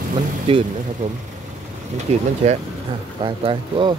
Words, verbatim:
มันจืดนะครับผมมันจืดมันแฉะไปไปโอ้